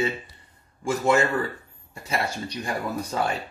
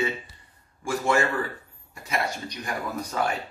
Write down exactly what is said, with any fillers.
with whatever attachment you have on the side.